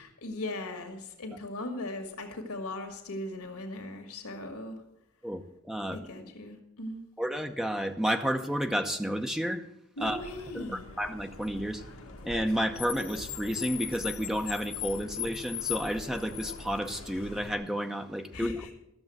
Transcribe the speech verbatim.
Yes, in Columbus, I cook a lot of stews in the winter, so Cool. I Uh, get you. Mhm. Florida got my part of Florida got snow this year, uh, No for the way. first time in like twenty years, and my apartment was freezing because like we don't have any cold insulation. So I just had like this pot of stew that I had going on. Like it was